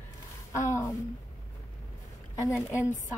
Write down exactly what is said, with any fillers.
Um, and then inside